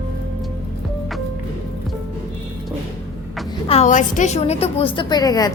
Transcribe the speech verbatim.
আওয়াজটা শুনে তো বুঝতে পেরে গেছে